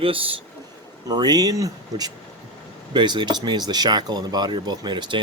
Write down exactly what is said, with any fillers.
This marine, which basically just means the shackle and the body are both made of stainless.